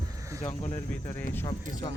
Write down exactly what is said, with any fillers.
জঙ্গলের ভিতরে সব কিছু